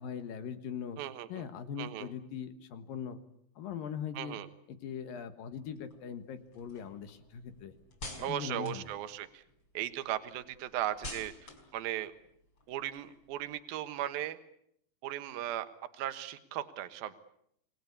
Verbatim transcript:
হয় ল্যাবের জন্য, হুম, হুম, হুম। হ্যাঁ? হুম, আধুনিক হুম। প্রযুক্তি সম্পন্ন। আমার মনে হয় হুম, যে হুম। এটি আ পজিটিভ একটা ইমপ্যাক্ট পড়বে আমাদের শিক্ষাক্ষেত্রে। আপনার কি অবশ্যই, মনে হয়? অবশ্যই, অবশ্যই। এই তো গাফিলতিতে তো আছে যে মানে পরিম পরিমিত মানে পরিম আ আপনার শিক্ষকটাই সব।